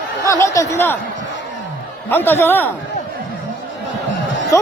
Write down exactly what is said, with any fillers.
啊，来等几呢？很大声啊！